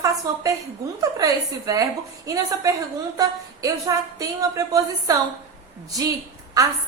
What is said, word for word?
faço uma pergunta para esse verbo e nessa pergunta eu já tenho uma preposição de. As